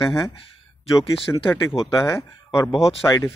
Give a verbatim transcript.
हैं जो कि सिंथेटिक होता है और बहुत साइड